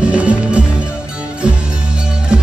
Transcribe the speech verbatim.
(no speech)